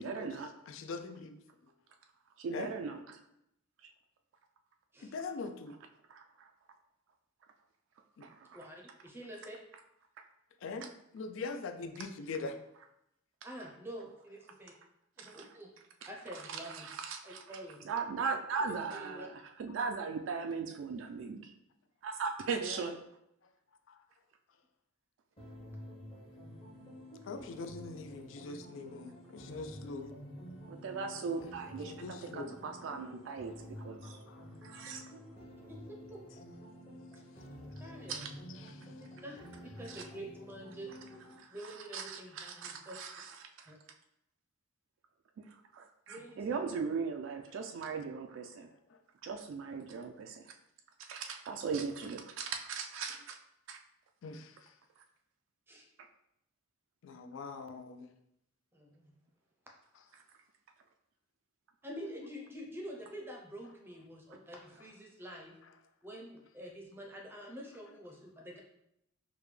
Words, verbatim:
Better not. And she doesn't believe it. She okay? better not. She better not do it. Why? Is she innocent? Eh? No, the ones that they did together. Ah, no, she needs to say. I said, that, that, that's, a, that's a retirement fund, I think. That's a pension. I hope she doesn't live in Jesus' name. She's not slow. Whatever soul died, they should better take her to pastor and untie it because. Because a great man just ruining everything down. If you want to ruin your life, just marry the wrong person. Just marry the wrong person. That's what you need to do. Hmm. Now, wow. I mean, do, do, do you know, the bit that broke me was on Daddy Freeze's line when uh, his man, I, I'm not sure who was it, but the guy